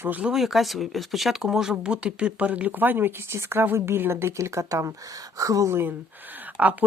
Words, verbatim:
Можливо, якась спочатку може бути перед лікуванням якийсь яскравий біль на декілька там хвилин, а